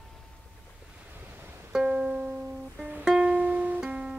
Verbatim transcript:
(no speech)